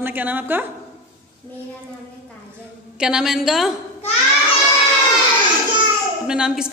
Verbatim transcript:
क्या नाम है आपका? मेरा नाम है काजल। क्या नाम है इनका? काजल। अपने नाम की